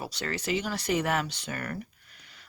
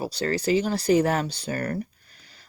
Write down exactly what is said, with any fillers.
series, so you're going to see them soon.